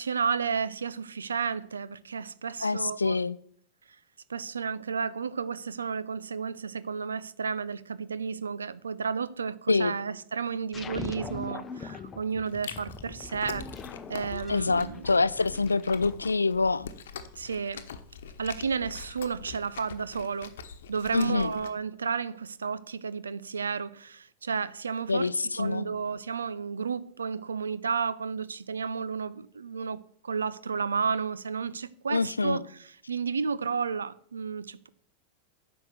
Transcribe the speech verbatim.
razionale sia sufficiente, perché Eh spesso sì. spesso neanche lo è. Comunque queste sono le conseguenze secondo me estreme del capitalismo, che poi tradotto che cos'è? Sì. Estremo individualismo, ognuno deve far per sé. Ehm Esatto, essere sempre produttivo. Sì, alla fine nessuno ce la fa da solo. Mh-mh. Dovremmo entrare in questa ottica di pensiero, cioè siamo forti Verissimo. quando siamo in gruppo, in comunità, quando ci teniamo l'uno l'uno con l'altro la mano. Se non c'è questo, Mh-mh. l'individuo crolla, mhmm, c'è po